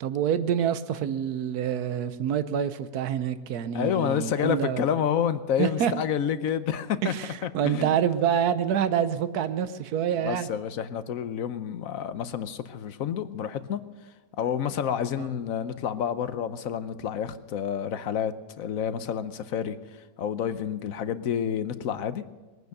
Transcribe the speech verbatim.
طب وايه الدنيا يا اسطى في ال في النايت لايف وبتاع هناك ايوه، ما انا لسه يعني جايلك في الكلام ولا؟ اهو. انت ايه مستعجل ليه كده؟ ما انت عارف بقى، يعني الواحد عايز يفك عن نفسه شوية بص يا يعني. باشا، احنا طول اليوم آه، مثلا الصبح في الفندق براحتنا، او مثلا لو عايزين نطلع بقى بره، مثلا نطلع يخت، آه، رحلات اللي هي مثلا سفاري او دايفنج، الحاجات دي نطلع عادي.